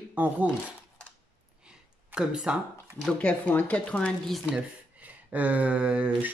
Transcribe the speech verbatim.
en rose. Comme ça. Donc elles font un quatre-vingt-dix-neuf. Euh,